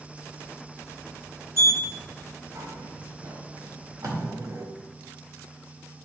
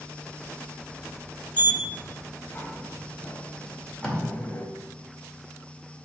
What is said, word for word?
(no speech)